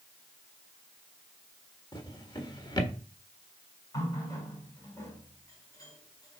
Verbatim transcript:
(no speech)